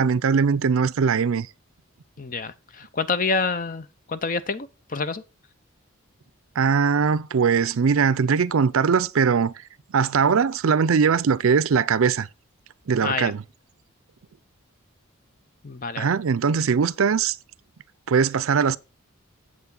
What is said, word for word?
Lamentablemente no está la M. Ya. ¿Cuántas vías, cuántas vías tengo, por si acaso? Ah, pues mira, tendré que contarlas, pero hasta ahora solamente llevas lo que es la cabeza del Ah, ya. ahorcado. Vale, Ajá, vale. entonces si gustas, puedes pasar a las